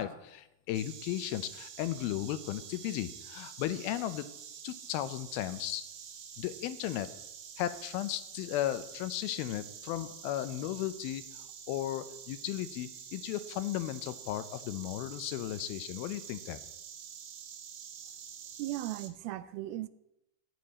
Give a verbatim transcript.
education, and global connectivity. By the end of the twenty tens, the internet had trans- uh, transitioned from a novelty or utility into a fundamental part of the modern civilization. What do you think that? Yeah, exactly.